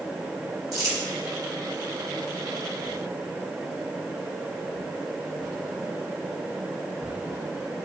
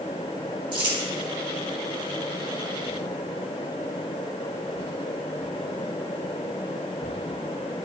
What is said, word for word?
(no speech)